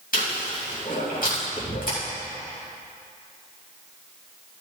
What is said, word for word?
(no speech)